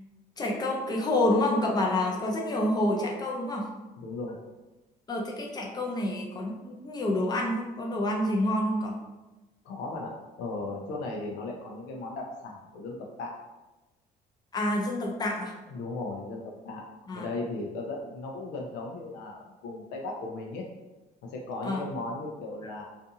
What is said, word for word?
Chải câu cái hồ đúng không? Cậu bảo là có rất nhiều hồ chải câu đúng không? Đúng rồi. Ở thế cái chải câu này có nhiều đồ ăn không? Có đồ ăn gì ngon không cậu? Có bạn ạ. Ở chỗ này thì nó lại có những cái món đặc sản của dân tộc Tạ. À dân tộc Tạng à? Đúng rồi, dân tộc Tạ. Ở À, đây thì có rất nó cũng gần giống như là vùng Tây Bắc của mình ấy. Nó sẽ có những cái à, món như kiểu là